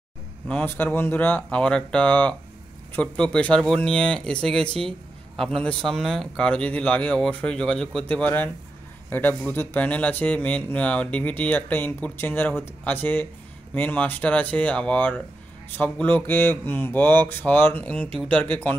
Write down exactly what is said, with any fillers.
नमस्कार बंधुरा आबार एकटा छोट्टो प्रेसार बोर्ड निये एसे गेছি আপনাদের সামনে। কারো যদি লাগে অবশ্যই যোগাযোগ করতে পারেন। এটা ব্লুটুথ প্যানেল আছে, মেন ডিভিটি একটা ইনপুট চেঞ্জার আছে, মেন মাস্টার আছে, আবার সবগুলোকে বক্স হর্ন এবং টিউটারকে